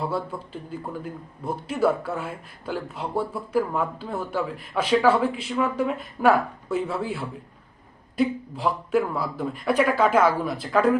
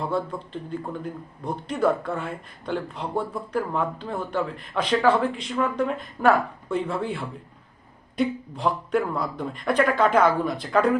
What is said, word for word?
ভগবত ভক্ত যদি কোনোদিন ভক্তি দরকার হয় তাহলে ভগবত ভক্তের মাধ্যমে হতে হবে। আর সেটা হবে কিসের মাধ্যমে? না, ওইভাবেই হবে, ঠিক ভক্তের মাধ্যমে। আচ্ছা, একটা কাঠে আগুন আছে, কাঠের